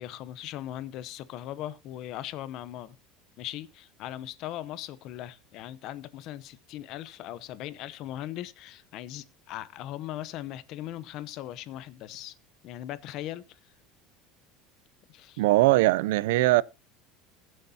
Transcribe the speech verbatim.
خمستاشر مهندس كهرباء وعشرة معمار. ماشي. على مستوى مصر كلها، يعني انت عندك مثلا ستين ألف أو سبعين ألف مهندس، عايز ع- هم مثلا محتاجين منهم خمسة وعشرين واحد بس. يعني بقى تخيل. ما هو يعني هي